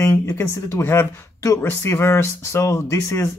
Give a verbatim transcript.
You can see that we have two receivers, so this is